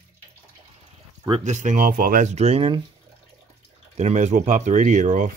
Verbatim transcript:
rip this thing off while that's draining. Then I may as well pop the radiator off.